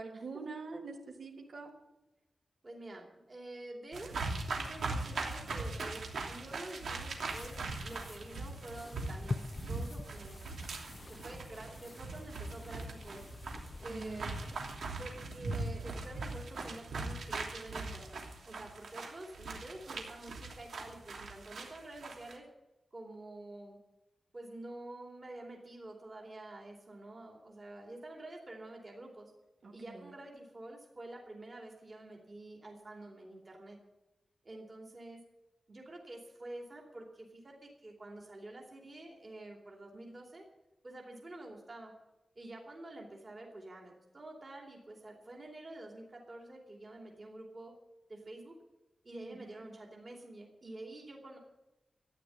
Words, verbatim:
¿Alguna en específico? Pues mira, eh, de lo que vino fueron también dos opiniones, que fue gracias, fue cuando empezó gracias por eso. Eh, porque está dispuesto con las cosas que yo tuve en el programa. O sea, porque otros líderes publican música y tal, y pues tanto no con redes sociales como pues no me había metido todavía a eso, ¿no? O sea, ya estaba en redes, pero no me metí a grupos. Okay. Y ya con Gravity Falls fue la primera vez que yo me metí al fandom en internet. Entonces, yo creo que fue esa, porque fíjate que cuando salió la serie, eh, por dos mil doce, pues al principio no me gustaba. Y ya cuando la empecé a ver, pues ya me gustó, tal, y pues fue en enero de dos mil catorce que yo me metí a un grupo de Facebook, y de ahí me metieron un chat en Messenger. Y ahí yo cuando...